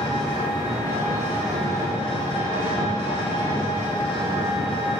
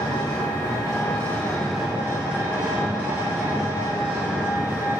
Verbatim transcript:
(no speech)